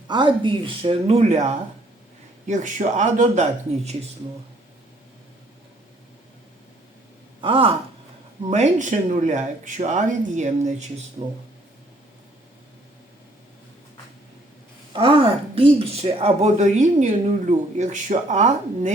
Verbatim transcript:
А більше нуля, якщо А додатнє число. А менше нуля, якщо А від'ємне число. А більше або дорівнює нулю, якщо А не